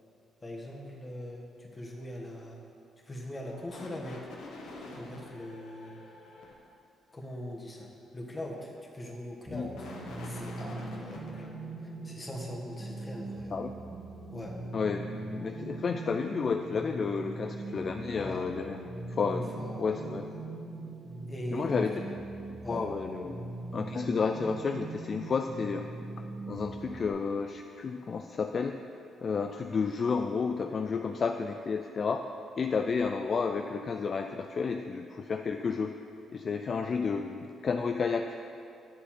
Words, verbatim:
Par exemple, euh, tu peux jouer à la, tu peux jouer à la console avec. Tu peux mettre le, comment on dit ça? Le cloud. Tu peux jouer au cloud. C'est incroyable. C'est sincèrement, c'est très incroyable. Ah ouais? Ouais. Ouais, mais t- Frank, je t'avais vu, ouais, tu l'avais le, le casque, tu l'avais amené euh, derrière. Enfin, euh, ouais, c'est vrai. Et moi, Et j'avais testé une ouais. fois ouais, le- un casque de réalité virtuelle, j'ai testé une fois, c'était dans un truc, euh, je sais plus comment ça s'appelle, euh, un truc de jeu en gros, où tu as plein de jeux comme ça connectés, et cetera. Et tu avais un endroit avec le casque de réalité virtuelle et tu pouvais faire quelques jeux. Et j'avais fait un jeu de canoë-kayak.